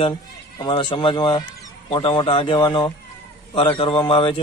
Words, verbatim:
અમારા સમાજમાં મોટા મોટા આગેવાનો દ્વારા કરવામાં આવે છે।